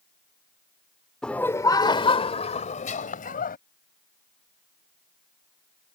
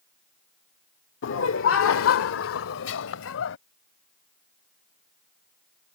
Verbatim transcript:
(no speech)